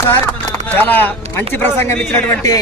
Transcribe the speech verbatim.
చాలా మంచి ప్రసంగం ఇచ్చినటువంటి